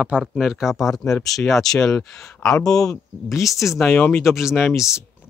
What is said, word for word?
partnerka, partner, przyjaciel albo bliscy znajomi, dobrzy znajomi z